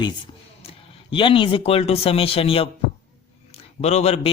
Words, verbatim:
n is equal to summation f बरोबर